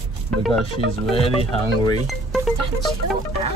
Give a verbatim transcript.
because she's very hungry.